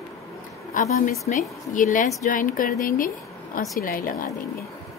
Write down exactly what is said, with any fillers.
अब हम इसमें ये लेस ज्वाइन कर देंगे और सिलाई लगा देंगे।